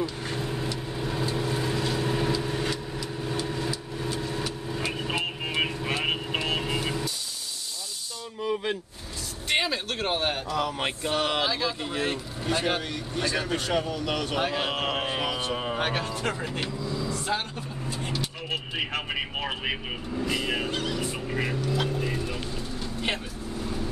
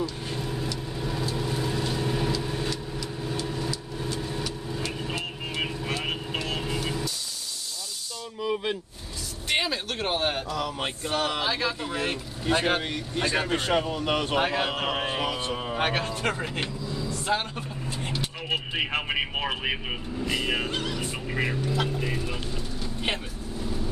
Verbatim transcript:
Moving. Damn it! Look at all that. Oh my God! I got the rig. He's I got. Gonna be, he's I gonna be shoveling those all. I got the rig. I got the rig. Son of a bitch. Oh, we'll see how many more leave the the, uh, the filtrator.